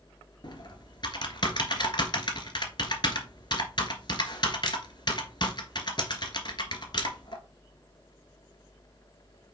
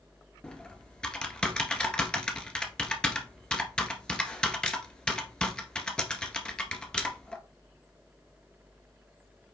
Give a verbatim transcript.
(no speech)